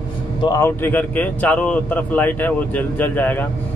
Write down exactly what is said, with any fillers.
तो out trigger के चारों तरफ लाइट है वो जल जल जाएगा।